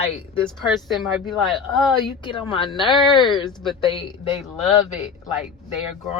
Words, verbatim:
Like, this person might be like, oh, you get on my nerves, but they they love it. Like, they are growing